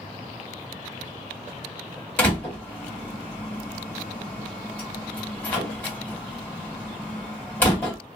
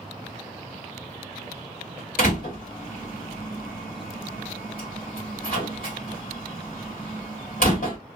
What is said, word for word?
(no speech)